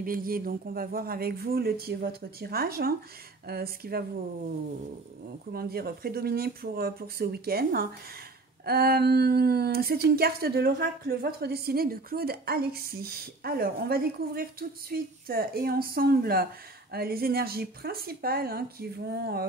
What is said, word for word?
Bélier, donc on va voir avec vous le, votre tirage, hein, euh, ce qui va vous, comment dire, prédominer pour, pour ce week-end. Euh, c'est une carte de l'oracle Votre Destinée de Claude Alexis. Alors, on va découvrir tout de suite et ensemble euh, les énergies principales hein, qui vont euh,